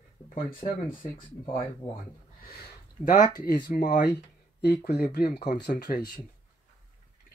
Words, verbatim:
zero point seven six by one. That is my equilibrium concentration.